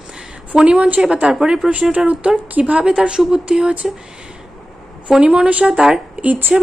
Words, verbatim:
ফণিমঞ্চ এবার তারপরের প্রশ্নটার উত্তর, কিভাবে তার সুবুদ্ধি হয়েছে? ফণিমনসা তার ইচ্ছে